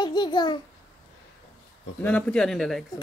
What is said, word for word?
You're gonna put your hand in there like so.